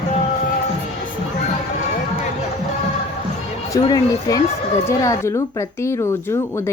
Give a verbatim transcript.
చూడండి ఫ్రెండ్స్, గజరాజులు ప్రతిరోజు ఉదయం